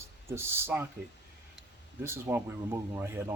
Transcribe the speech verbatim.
this socket. This is what we're removing right here.